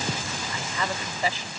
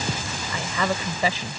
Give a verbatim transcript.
I have a confession.